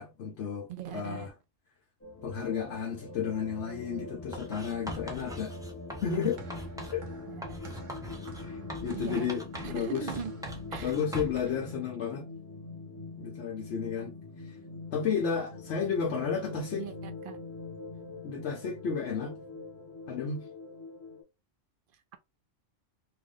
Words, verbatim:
untuk yeah. uh, penghargaan satu dengan yang lain gitu tuh setara gitu, enak gak? Itu jadi bagus, bagus sih belajar, senang banget bicara di sini kan. Tapi da, saya juga pernah ada ke Tasik. Iya, Kak. Di Tasik juga enak, adem.